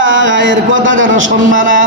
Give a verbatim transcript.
এর কথা যেন শুনবা না।